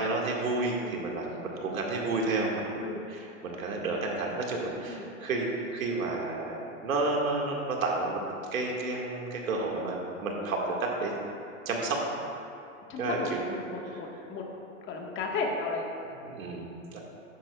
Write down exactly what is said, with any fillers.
nó thấy vui thì mình làm mình cũng cảm thấy vui theo, mình mình cảm thấy đỡ căng thẳng. Nói chung là khi khi mà nó nó nó nó tạo cho mình cái cái cái cơ hội mà mình học một cách để chăm sóc Chăm rất sóc là một chừng một một một, gọi là, một cá thể nào đấy. Ừm,